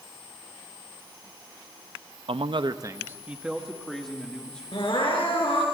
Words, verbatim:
Among other things, he failed to praise Nubis.